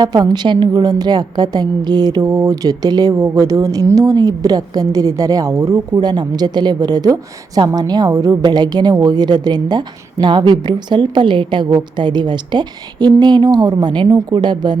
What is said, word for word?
ಫಂಕ್ಷನ್ಗಳು ಅಂದರೆ ಅಕ್ಕ ತಂಗಿರು ಜೊತೆಲೇ ಹೋಗೋದು. ಇನ್ನೂ ಇಬ್ಬರು ಅಕ್ಕಂದಿರಿದ್ದಾರೆ, ಅವರು ಕೂಡ ನಮ್ಮ ಜೊತೆಲೇ ಬರೋದು ಸಾಮಾನ್ಯ. ಅವರು ಬೆಳಗ್ಗೆನೇ ಹೋಗಿರೋದ್ರಿಂದ ನಾವಿಬ್ಬರು ಸ್ವಲ್ಪ ಲೇಟಾಗಿ ಹೋಗ್ತಾ ಇದ್ದೀವಿ ಅಷ್ಟೇ. ಇನ್ನೇನು ಅವ್ರ ಮನೆಯೂ ಕೂಡ ಬಂದು